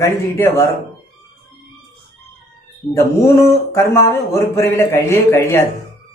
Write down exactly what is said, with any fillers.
கழிஞ்சிக்கிட்டே வரும். இந்த மூணு கர்மாவும் ஒரு பிறவியில் கழியவே கழியாது.